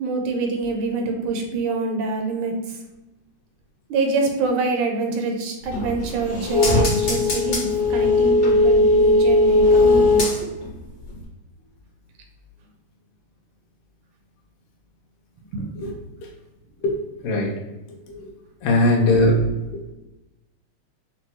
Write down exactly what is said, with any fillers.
motivating everyone to push beyond uh, limits. They just provide adventurous adventure, joy, stress relief, connecting people with nature and their communities. Right. And uh,